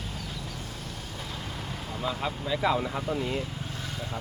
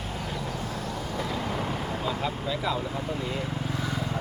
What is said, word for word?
ออกมาครับไม้เก่านะครับต้นนี้